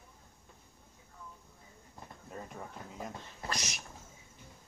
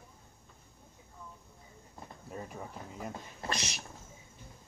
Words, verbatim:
They're interrupting me again. Whoosh!